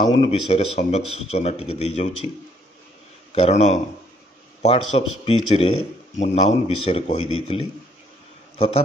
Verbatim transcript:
sound विषय सम्यक सूचना टिके दे जाउछि कारण पार्ट्स ऑफ स्पीच रे मु नाउन विषय कहि देइथिली तथा